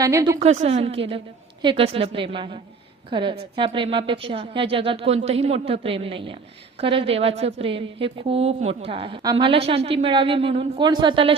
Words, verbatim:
त्याने दुःख सहन केलं. हे कसलं प्रेम आहे. खरंच ह्या प्रेमापेक्षा ह्या जगात कोणतंही मोठं प्रेम नाहीये. खरंच देवाचं प्रेम हे खूप मोठं आहे. आम्हाला शांती मिळावी म्हणून कोण स्वतःला